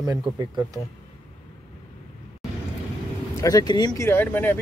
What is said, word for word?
मैं इनको पिक करता हूँ। अच्छा, क्रीम की राइड मैंने अभी